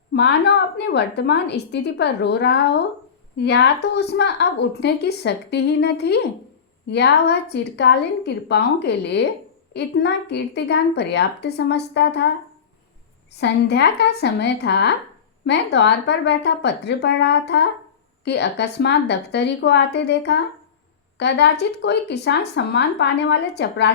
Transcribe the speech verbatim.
मानो अपनी वर्तमान स्थिति पर रो रहा हो, या तो उसमें अब उठने की शक्ति ही न थी, या वह चिरकालीन कृपाओं के लिए इतना कीर्तिगान पर्याप्त समझता था। संध्या का समय था। मैं द्वार पर बैठा पत्र पढ़ रहा था कि अकस्मात दफ्तरी को आते देखा। कदाचित कोई किसान सम्मान पाने वाले चपरासी